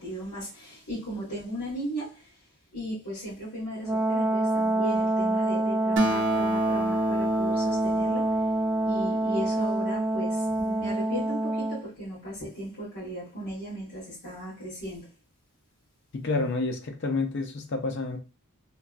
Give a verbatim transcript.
más. Y como tengo una niña, y pues siempre fui madre soltera, entonces también el tema de, de trabajar, trabajar, trabajar para poder sostenerla. Y, y eso ahora pues me arrepiento un poquito porque no pasé tiempo de calidad con ella mientras estaba creciendo. Y claro, ¿no? Y es que actualmente eso está pasando